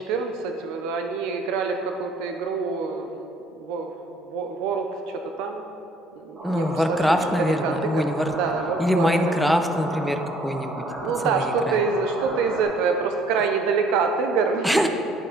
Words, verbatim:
четырнадцать, они играли в какую-то игру Wo- Wo- World, что-то там. Я Ну, просто не Warcraft, помню, наверное. как Ой, не War... игра. Да, Или вот, вот. Майнкрафт, например, какой-нибудь. Ну да, Пацаны что-то играют. из, что-то из этого. Я просто крайне далека от игр.